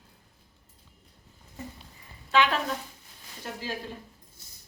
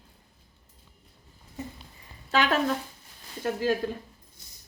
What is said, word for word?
ताटान जा त्याच्यात दिव्या तुला